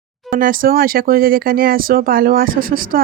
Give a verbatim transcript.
আসো, আশা করি যে যেখানে আসো ভালো আছো, সুস্থ